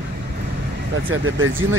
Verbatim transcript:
Stația de benzină